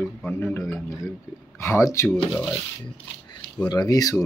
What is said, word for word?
பன்னெண்டு இருக்குது ஆச்சு ஊர் ஒரு ரவி சூர்